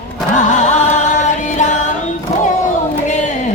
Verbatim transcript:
아리랑